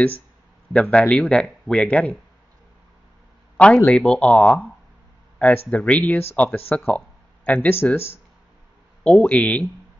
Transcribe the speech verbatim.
is the value that we are getting. I label R as the radius of the circle, and this is O A